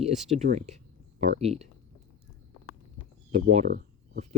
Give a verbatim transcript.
is to drink or eat. The water or